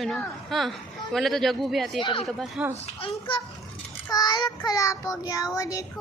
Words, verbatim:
हाँ, वरना तो जग्गू भी आती है कभी कभार। हाँ, उनका कान खराब हो गया, वो देखो।